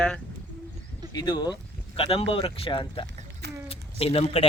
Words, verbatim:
ಇದು ಕದಂಬ ವೃಕ್ಷ ಅಂತ. ಈ ನಮ್ಮ ಕಡೆ